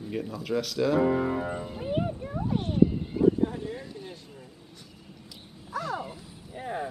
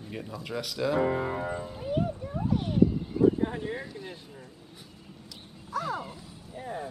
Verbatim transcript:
You getting all dressed up? What are you doing? Working on your air conditioner. Oh. Yeah.